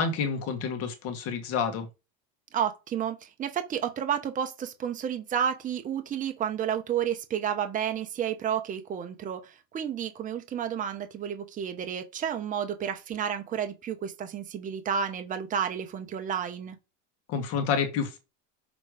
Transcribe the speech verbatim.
Anche in un contenuto sponsorizzato. Ottimo. In effetti ho trovato post sponsorizzati utili quando l'autore spiegava bene sia i pro che i contro. Quindi, come ultima domanda, ti volevo chiedere, c'è un modo per affinare ancora di più questa sensibilità nel valutare le fonti online? Confrontare più f